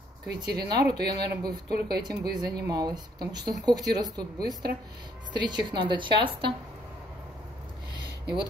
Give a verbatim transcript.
к ветеринару, то я, наверное, бы только этим бы и занималась. Потому что когти растут быстро, стричь их надо часто. И вот